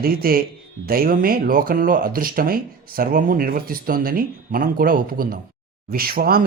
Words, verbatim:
చదివితే దైవమే లోకంలో అదృష్టమై సర్వము నిర్వర్తిస్తోందని మనం కూడా ఒప్పుకుందాం. విశ్వామి